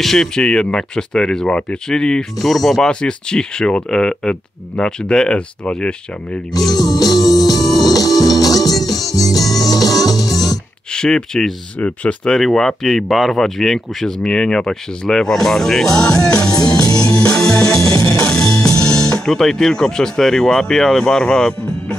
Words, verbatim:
szybciej jednak przez stery złapie, czyli Turbo Bass jest cichszy od e, e, znaczy D S dwadzieścia, myli mnie. Szybciej z, przez stery łapie i barwa dźwięku się zmienia, tak się zlewa bardziej. Tutaj tylko przez stery łapie, ale barwa